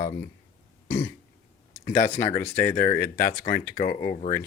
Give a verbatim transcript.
um, that's not going to stay there. It, that's going to go over in